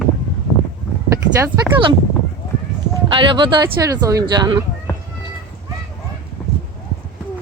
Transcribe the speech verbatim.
Bakacağız bakalım. Arabada açarız oyuncağını.